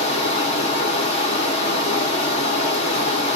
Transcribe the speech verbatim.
(no speech)